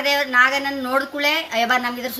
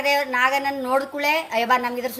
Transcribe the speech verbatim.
ನಾಗಣ್ಣನ ನೋಡಿದ ಕೂಡಲೇ ಅಯ್ಯಬ್ಬ ನಮ್ಗೆ ಇದ್ರ